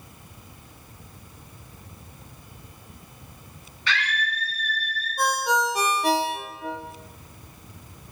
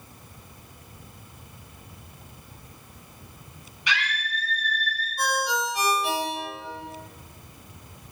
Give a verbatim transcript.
(no speech)